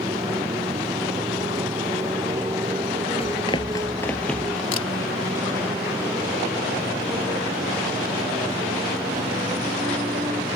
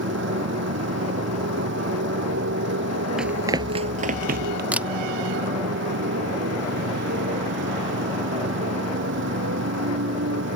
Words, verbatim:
(no speech)